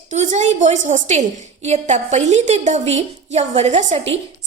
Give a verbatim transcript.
तुळजाई boys hostel इयत्ता पहिली ते दहावी या वर्गासाठी